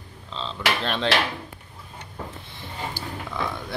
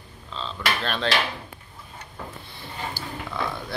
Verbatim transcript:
À, mình được ra đây. À,